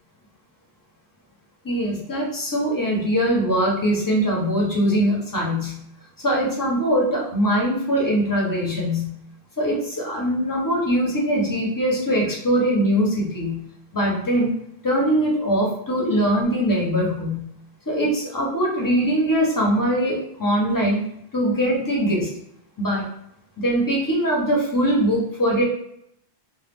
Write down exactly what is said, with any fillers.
Yes, that's so a real work isn't about choosing sides. So it's about mindful integrations. So it's um, about using a G P S to explore a new city, but then turning it off to learn the neighborhood. So it's about reading a summary online to get the gist, but then picking up the full book for a